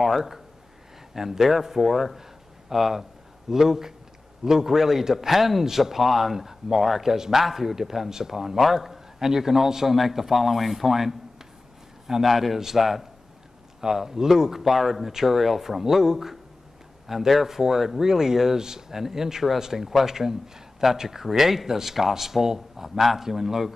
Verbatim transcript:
Mark, and therefore uh, Luke, Luke really depends upon Mark as Matthew depends upon Mark. And you can also make the following point, and that is that uh, Luke borrowed material from Luke, and therefore it really is an interesting question that to create this gospel of Matthew and Luke,